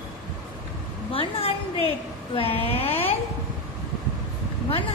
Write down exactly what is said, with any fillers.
one hundred twelve, one